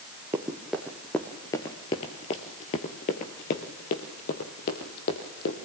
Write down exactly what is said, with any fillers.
(no speech)